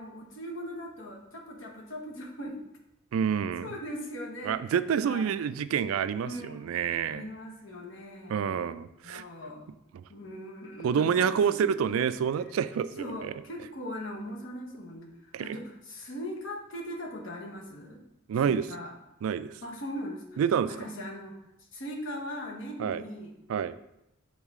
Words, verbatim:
おつゆものだとチャプチャプチャプチャプ、うん、そうですよね。あ、絶対そういう事件がありますよね。ありますよね。うん。うん、子供に運ばせるとね、そうなっちゃいますよね。結構あの重さですもんね。スイカって出たことあります？ないです。ないです。あ、そうなんですか。出たんですか？私あのスイカは年に、はい、はい。